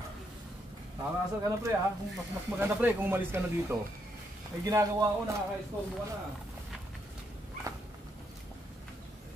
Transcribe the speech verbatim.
Nakakasal ka na pre ha. Mas, mas maganda pre kung umalis ka na dito. May ginagawa ko, nakaka-istorbo ka na.